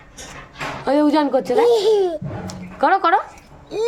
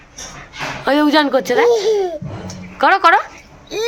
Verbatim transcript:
ওই উজান করছে, তাই করো করো।